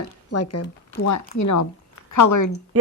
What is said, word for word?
like a, you know, colored